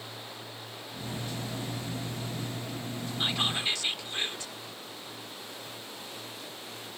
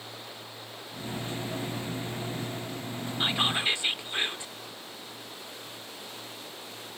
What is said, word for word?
My garden is eating fruit.